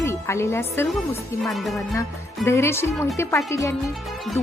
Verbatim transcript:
आलेल्या सर्व मुस्लिम बांधवांना धैर्यशील मोहिते पाटील यांनी